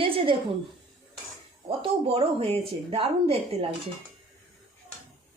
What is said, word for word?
হয়েছে দেখুন, কত বড় হয়েছে, দারুণ দেখতে লাগছে।